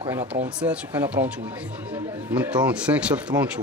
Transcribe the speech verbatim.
كاينه ثلاثة وثلاثين وكاينه ثلاثة وثمانين من ثلاثة وثلاثين حتى ثلاثة وثمانين.